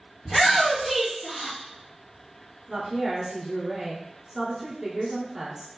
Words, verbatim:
Lockyer, as he drew rein, saw the three figures on the fence,